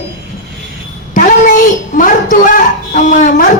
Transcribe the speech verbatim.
தலைமை மருத்துவ